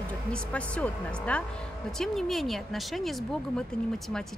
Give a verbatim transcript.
не спасет нас, да? Но тем не менее отношения с Богом — это не математические.